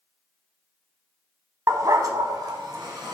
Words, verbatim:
(no speech)